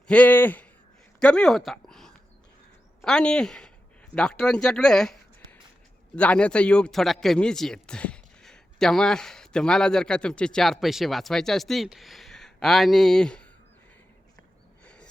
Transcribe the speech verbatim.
हे कमी होता आणि डॉक्टरांच्याकडे जाण्याचा योग थोडा कमीच येत. तेव्हा तुम्हाला जर का तुमचे चार पैसे वाचवायचे असतील आणि